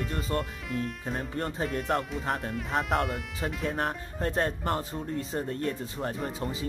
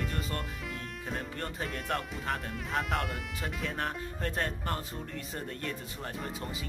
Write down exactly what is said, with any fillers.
也就是说，你可能不用特别照顾它，等它到了春天呢、啊，会再冒出绿色的叶子出来，就会重新